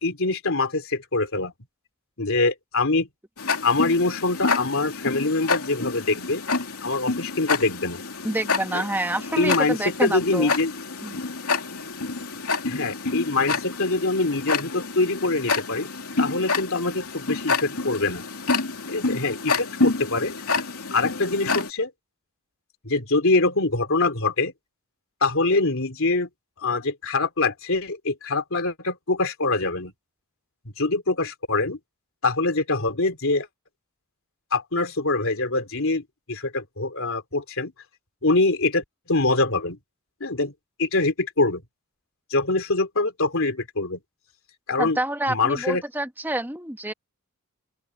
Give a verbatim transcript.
এই জিনিসটা মাথায় সেট করে ফেলা যে আমি আমার ইমোশনটা আমার ফ্যামিলি মেম্বার যেভাবে দেখবে আমার অফিস কিন্তু দেখবে না দেখবে না হ্যাঁ আসলে এই মাইন্ডসেটটা যদি নিজে হ্যাঁ এই মাইন্ডসেটটা যদি আমি নিজের ভিতর তৈরি করে নিতে পারি তাহলে কিন্তু আমাকে খুব বেশি ইফেক্ট করবে না ঠিক আছে হ্যাঁ ইফেক্ট করতে পারে আরেকটা জিনিস হচ্ছে যে যদি এরকম ঘটনা ঘটে তাহলে নিজের যে খারাপ লাগছে এই খারাপ লাগাটা প্রকাশ করা যাবে না যদি প্রকাশ করেন তাহলে যেটা হবে যে আপনার সুপারভাইজার বা যিনি বিষয়টা করছেন উনি এটা তো মজা পাবেন হ্যাঁ দেন এটা রিপিট করবেন যখনই সুযোগ পাবে তখনই রিপিট করবেন কারণ তাহলে আপনি বলতে চাচ্ছেন যে